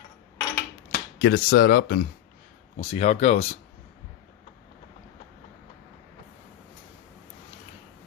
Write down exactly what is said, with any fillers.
get it set up, and we'll see how it goes.